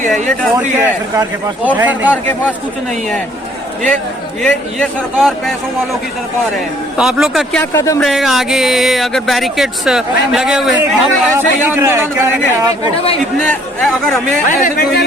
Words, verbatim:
ये डरी है सरकार के पास और सरकार के पास कुछ नहीं है। ये ये ये सरकार पैसों वालों की सरकार है। तो आप लोग का क्या कदम रहेगा आगे अगर बैरिकेड्स लगे हुए? हम ऐसे ही आंदोलन करेंगे। इतने अगर हमें